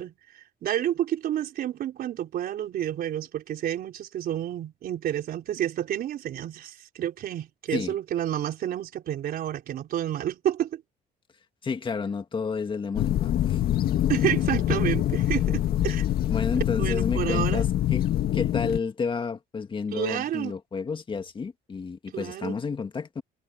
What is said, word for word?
darle un poquito más tiempo en cuanto pueda a los videojuegos, porque sí hay muchos que son interesantes y hasta tienen enseñanzas. Creo que, que eso es Sí, lo que las mamás tenemos que aprender ahora, que no todo es malo. sí, claro, no todo es del demonio, ¿no? Exactamente. Bueno, entonces Bueno, me por ahora, cuentas qué, qué tal te va pues viendo claro, videojuegos y así, y, y pues claro. estamos en contacto.